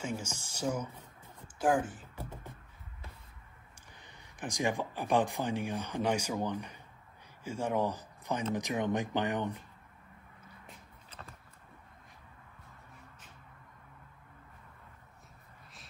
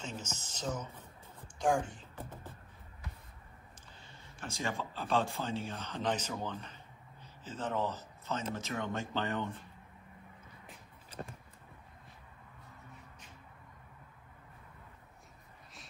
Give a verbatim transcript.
thing is so dirty. Gotta see about finding a, a nicer one. Either that or I'll find the material and make my own.